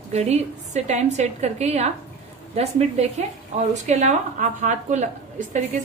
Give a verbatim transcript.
घड़ी से time set करके ही आप दस मिनट देखें। और उसके अलावा आप हाथ को इस तरीके से